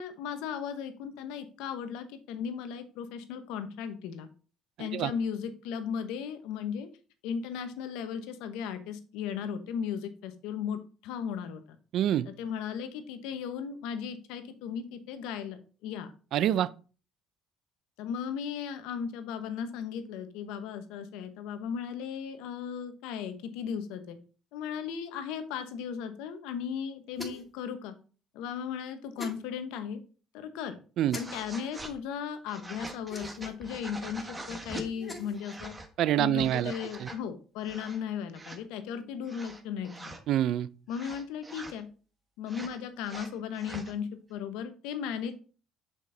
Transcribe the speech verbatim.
माझा आवाज ऐकून त्यांना इतका आवडला, की त्यांनी मला एक प्रोफेशनल कॉन्ट्रॅक्ट दिला. अरे त्यांच्या वाह! म्युझिक क्लबमध्ये म्हणजे इंटरनॅशनल लेव्हलचे सगळे आर्टिस्ट येणार होते. म्युझिक फेस्टिव्हल मोठा होणार होता. हं. तर ते म्हणाले, की "तिथे येऊन माझी इच्छा आहे, की तुम्ही तिथे गायला या." अरे वाह! तर मग मी आमच्या बाबांना सांगितलं, की "बाबा असं-असं आहे." तर बाबा म्हणाले, "अ, काय आहे? किती दिवसाचं आहे?" तर म्हणाली, "आहे पाच दिवसाचं आणि ते मी करू का?" तर बाबा म्हणाले, "तू कॉन्फिडंट आहे तर कर. हं. पण त्याने तुझा अभ्यासावर किंवा तुझ्या इंटर्नशिपवर काही म्हणजे असं परिणाम नाही नको व्हायला ते पाहिजे. हो, परिणाम नाही व्हायला पाहिजे. त्याच्यावरती दुर्लक्ष नाही करायचं." हं. मग मी म्हटलं, "ठीक आहे." मग मी माझ्या कामासोबत आणि इंटर्नशिप बरोबर ते मॅनेज